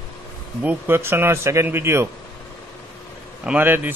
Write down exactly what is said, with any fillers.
বুক কোয়েকশনের second video. আমার